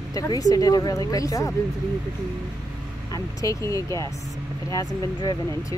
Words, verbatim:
Degreaser did a really good job. I'm taking a guess. If it hasn't been driven in two